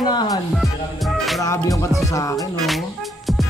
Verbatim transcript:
Grabe yung katsa sa akin, oh.